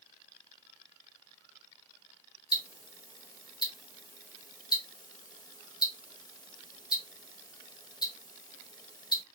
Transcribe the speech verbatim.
(no speech)